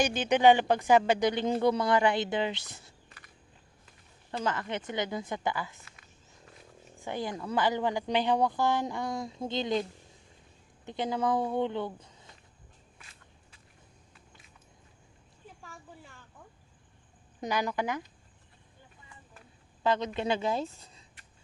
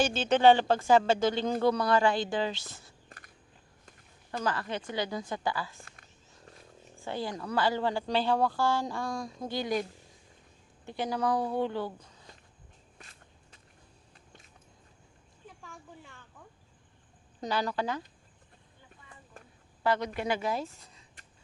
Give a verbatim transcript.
Dito lalo pag Sabado, Linggo mga riders. Umaakyat sila dun sa taas. So ayan, umaalwan at may hawakan ang gilid. Hindi ka na mahuhulog. Napagod na ako. Naano ka na? Napagod. Pagod ka na guys?